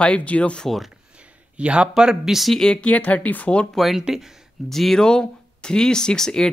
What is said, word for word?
Five zero four. यहाँ पर B C ए की है thirty four point zero three six eight